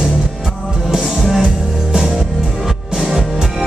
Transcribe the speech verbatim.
(no speech)